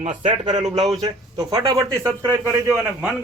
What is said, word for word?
Set કરેલું blouse છે. તો ફટાફટથી સબસ્ક્રાઇબ કરી દો અને મન